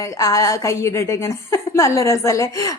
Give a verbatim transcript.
കൈയിട്ടിട്ട് ഇങ്ങനെ നല്ല രസമല്ലേ.